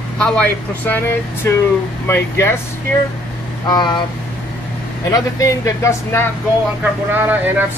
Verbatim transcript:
how I present it to my guests here. Uh, another thing that does not go on carbonara, and I've